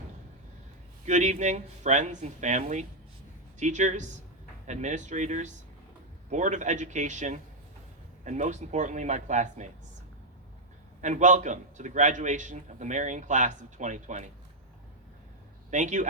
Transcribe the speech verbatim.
Good evening, friends and family, teachers, administrators, Board of Education, and most importantly, my classmates. And welcome to the graduation of the Marion class of twenty twenty. Thank you